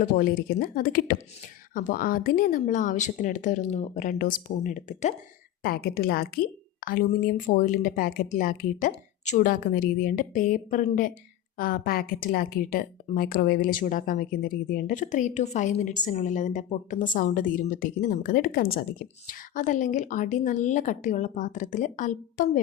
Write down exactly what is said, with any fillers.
പോലെ ഇരിക്കുന്ന അത് കിട്ടും. അപ്പോൾ അതിനെ നമ്മൾ ആവശ്യത്തിനെടുത്ത് ഒരു രണ്ടോ സ്പൂൺ എടുത്തിട്ട് പാക്കറ്റിലാക്കി അലൂമിനിയം ഫോയിലിൻ്റെ പാക്കറ്റിലാക്കിയിട്ട് ചൂടാക്കുന്ന രീതിയുണ്ട്. പേപ്പറിൻ്റെ പാക്കറ്റിലാക്കിയിട്ട് മൈക്രോവേവിൽ ചൂടാക്കാൻ വയ്ക്കുന്ന രീതിയുണ്ട്. ഒരു ത്രീ ടു ഫൈവ് മിനിറ്റ്സിനുള്ളിൽ അതിൻ്റെ പൊട്ടുന്ന സൗണ്ട് തീരുമ്പോഴത്തേക്കിന് നമുക്കത് എടുക്കാൻ സാധിക്കും. അതല്ലെങ്കിൽ അടി നല്ല കട്ടിയുള്ള പാത്രത്തിൽ അല്പം